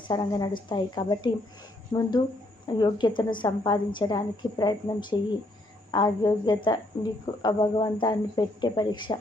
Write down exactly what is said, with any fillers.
సరంగా నడుస్తాయి. కాబట్టి ముందు యోగ్యతను సంపాదించడానికి ప్రయత్నం చెయ్యి. ఆ యోగ్యత నీకు ఆ భగవంతాన్ని పెట్టే పరీక్ష.